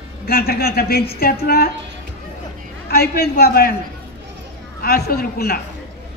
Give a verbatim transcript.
గంట గంట పెంచితే అట్లా అయిపోయింది బాబాయ్ అన్న ఆశ వదులుకున్నా.